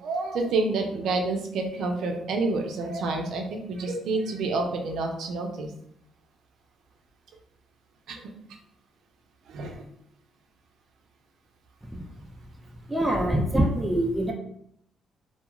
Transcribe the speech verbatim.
To think that guidance can come from anywhere sometimes, I think we just need to be open enough to notice. Yeah, exactly. You know,